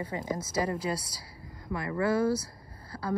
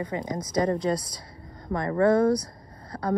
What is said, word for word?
different. Instead of just my rows, I'm